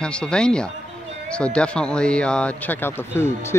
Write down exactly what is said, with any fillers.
Pennsylvania. So definitely uh, check out the food too.